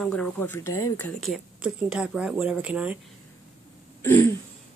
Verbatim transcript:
I'm gonna record for today because I can't freaking type right. Whatever can I?